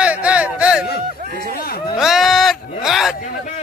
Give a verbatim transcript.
Eh, eh, eh.